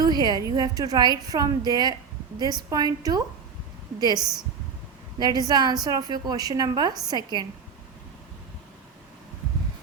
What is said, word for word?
here you have to write from there this point to this. That is the answer of your question number second.